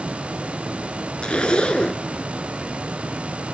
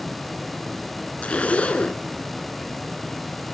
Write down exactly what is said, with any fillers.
(no speech)